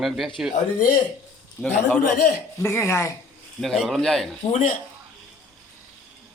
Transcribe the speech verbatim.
นึกดิชื่อเอาดีดินึกเขาด้วยดินึกยังไงนึกไงกับลำไยกูเนี่ย